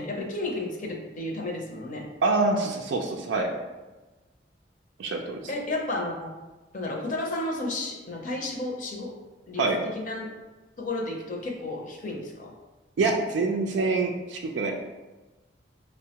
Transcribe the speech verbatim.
やっぱり筋肉につけるっていうためですもんね。ああ、そうそうそう、はい。おっしゃる通りです。え、やっぱあの、なんだろう、小太郎さんのそのし体脂肪、脂肪率的なところでいくと結構低いんですか？いや、全然低くない。